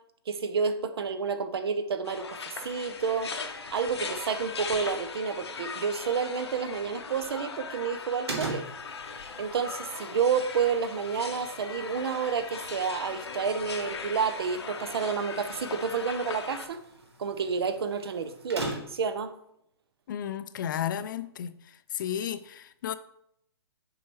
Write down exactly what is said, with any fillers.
qué sé yo, después con alguna compañerita tomar un cafecito, algo que me saque un poco de la rutina, porque yo solamente en las mañanas puedo salir porque mi hijo va al colegio. Entonces, si yo puedo en las mañanas salir una hora que sea a distraerme en pilates y después pasar a tomar un cafecito y después volverme para la casa, como que llegáis con otra energía, ¿sí o no? Mm, claramente, sí. No,